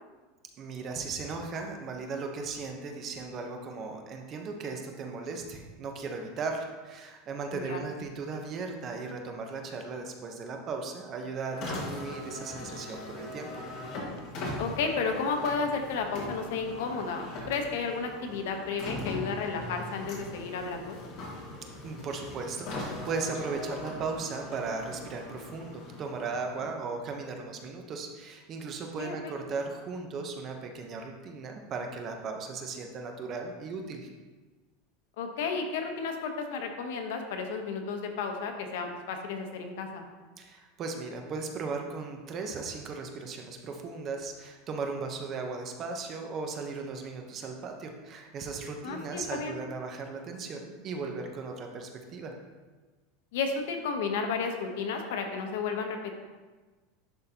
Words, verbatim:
Mira, si se enoja, valida lo que siente diciendo algo como, entiendo que esto te moleste, no quiero evitarlo. Eh, Mantener una Ya. actitud abierta y retomar la charla después de la pausa ayuda a disminuir esa sensación con el tiempo. Ok, pero ¿cómo puedo hacer que la pausa no sea incómoda? ¿Tú crees que hay alguna actividad breve que ayude a relajarse antes de seguir hablando? Mm, Por supuesto, puedes aprovechar la pausa para respirar profundo, tomar agua o caminar unos minutos. Incluso Sí, pueden ok. acordar juntos una pequeña rutina para que la pausa se sienta natural y útil. Ok, ¿y qué rutinas cortas me recomiendas para esos minutos de pausa que sean fáciles de hacer en casa? Pues mira, puedes probar con tres a cinco respiraciones profundas, tomar un vaso de agua despacio o salir unos minutos al patio. Esas Ah, sí, rutinas está ayudan a bien. bajar la tensión y volver con otra perspectiva. Y es útil combinar varias rutinas para que no se vuelvan repetitivas.